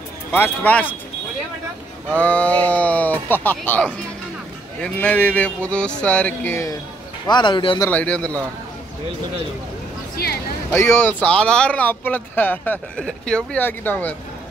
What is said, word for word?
fast fast என்னது இது புதுசா இருக்கு வாடா வீடியோ வந்துடலாம் வீடியோ வந்துடலாம் ஐயோ சாதாரண அப்பளத்தை எப்படி ஆக்கிட்டாங்க